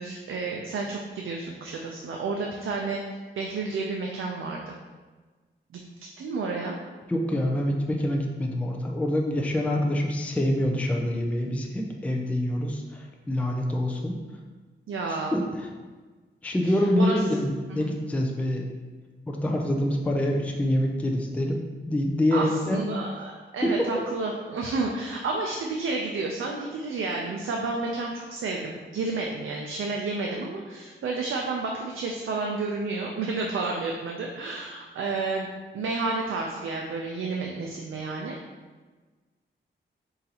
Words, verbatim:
Eee, sen çok gidiyorsun Kuşadası'na. Orada bir tane Behlül diye bir mekân vardı. Git gittin mi oraya? Yok ya, ben hiç mekana gitmedim orada. Orada yaşayan arkadaşım sevmiyor dışarıda yemeği. Biz hep evde yiyoruz. Lanet olsun. Ya İşte diyorum niye vars gidelim? Ne gideceğiz be? Orada harcadığımız paraya üç gün yemek yeriz derim. Di diyerekten aslında evet haklı. Ama işte bir kere gidiyorsan gidilir yani. Mesela ben mekânı çok sevdim. Girmedim yani bir şeyler yemedim ama böyle dışarıdan baktım içerisi falan görünüyor. Benim de param yetmedi. Eee, meyhane tarzı bir yer böyle yeni me- nesil meyhane.